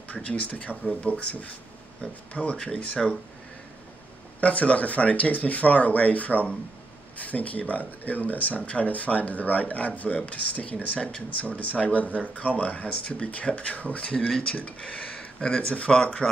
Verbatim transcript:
produced a couple of books of, of poetry. So that's a lot of fun. It takes me far away from thinking about illness. I'm trying to find the right adverb to stick in a sentence or decide whether the comma has to be kept or deleted. And it's a far cry